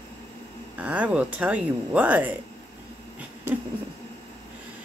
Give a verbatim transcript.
I will tell you what.